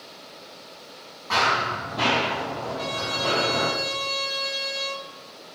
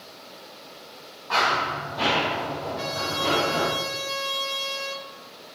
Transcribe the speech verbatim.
(no speech)